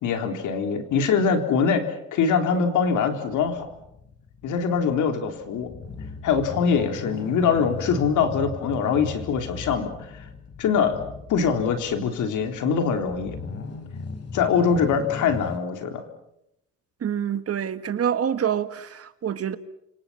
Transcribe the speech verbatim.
你也很便宜，你甚至在国内可以让他们帮你把它组装好，你在这边就没有这个服务。还有创业也是，你遇到这种志同道合的朋友，然后一起做个小项目，真的不需要很多起步资金，什么都很容易。在欧洲这边太难了，我觉得。嗯，对，整个欧洲，我觉得